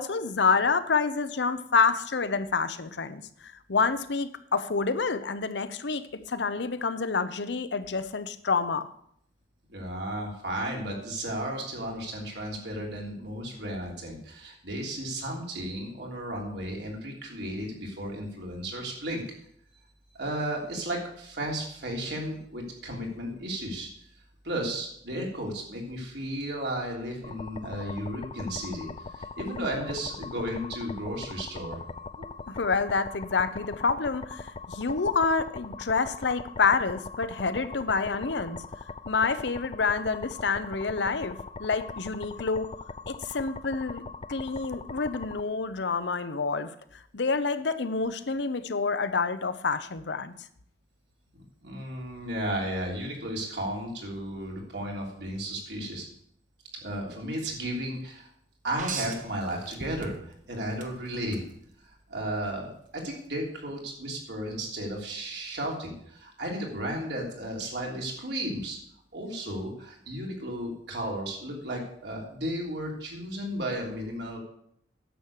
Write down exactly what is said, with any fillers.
Also, Zara prices jump faster than fashion trends. Once week affordable, and the next week it suddenly becomes a luxury adjacent trauma. Yeah, fine, but Zara still understand trends better than most brands, I think. They see something on a runway and recreate it before influencers blink. Uh, it's like fast fashion with commitment issues. Plus, their coats make me feel I live in a European city, even though I'm just going to grocery store. Well, that's exactly the problem. You are dressed like Paris but headed to buy onions. My favorite brands understand real life, like Uniqlo. It's simple, clean, with no drama involved. They are like the emotionally mature adult of fashion brands. Mm, yeah, yeah. Uniqlo is calm to the point of being suspicious. Uh, for me, it's giving I have my life together and I don't relate. Uh, I think their clothes whisper instead of shouting. I need a brand that uh, slightly screams. Also, Uniqlo colors look like uh, they were chosen by a minimal.